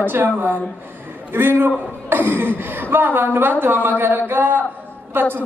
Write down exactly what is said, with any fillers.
chairman ibintu babantu baduhamagaraga batu